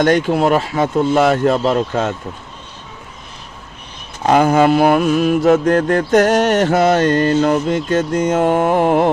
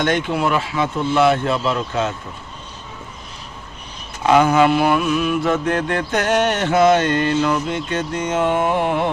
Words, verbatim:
আলাইকুম রহমতুল্লাহি ওয়া বারাকাতুহু। আহা মন যদি দিতে হয় নবীকে দিও।